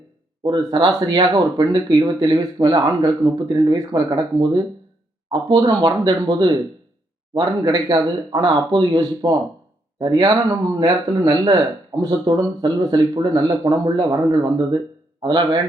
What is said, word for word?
ஒரு சராசரியாக ஒரு பெண்ணுக்கு இருபத்தேழு வயசுக்கு மேலே, ஆண்களுக்கு முப்பத்தி ரெண்டு வயசுக்கு மேலே கடக்கும்போது அப்போது நம்ம வரன் தேடும்போது வரன் கிடைக்காது. ஆனால் அப்போது யோசிப்போம், சரியான நம் நேரத்தில் நல்ல அம்சத்துடன் செல்வ செழிப்புள்ள நல்ல குணமுள்ள வரன்கள் வந்தது, அதெல்லாம் வேண்டாம்.